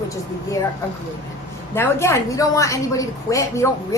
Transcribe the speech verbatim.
which is the year agreement. Now again, we don't want anybody to quit. We don't really